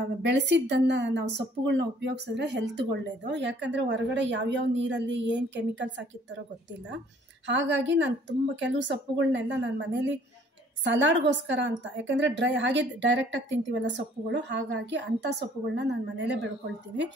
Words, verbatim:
ಬೆಳೆಸಿದ್ದನ್ನು ನಾವು ಸೊಪ್ಪುಗಳನ್ನ ಉಪಯೋಗಿಸಿದ್ರೆ ಹೆಲ್ತ್ಗೆ ಒಳ್ಳೆಯದು. ಯಾಕಂದರೆ ಹೊರಗಡೆ ಯಾವ್ಯಾವ ನೀರಲ್ಲಿ ಏನು ಕೆಮಿಕಲ್ಸ್ ಹಾಕಿರ್ತಾರೋ ಗೊತ್ತಿಲ್ಲ. ಹಾಗಾಗಿ ನಾನು ತುಂಬ ಕೆಲವು ಸೊಪ್ಪುಗಳನ್ನೆಲ್ಲ ನನ್ನ ಮನೇಲಿ ಸಲಾಡ್ಗೋಸ್ಕರ ಅಂತ, ಯಾಕಂದರೆ ಡ್ರೈ ಹಾಗೆ ಡೈರೆಕ್ಟಾಗಿ ತಿಂತೀವಲ್ಲ ಸೊಪ್ಪುಗಳು, ಹಾಗಾಗಿ ಅಂಥ ಸೊಪ್ಪುಗಳನ್ನ ನಾನು ಮನೇಲೇ ಬೆಳ್ಕೊಳ್ತೀನಿ.